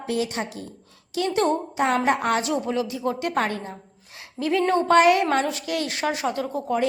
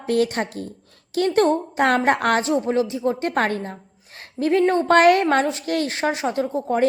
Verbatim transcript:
পেয়ে থাকি, কিন্তু তা আমরা আজও উপলব্ধি করতে পারি না। বিভিন্ন উপায়ে মানুষকে ঈশ্বর সতর্ক করে